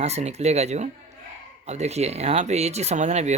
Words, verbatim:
यहाँ से निकलेगा जो। अब देखिए यहाँ पे ये चीज़ समझना भी